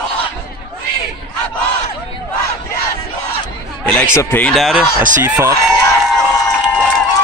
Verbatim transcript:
Heller ikke så pænt er det at sige fuck.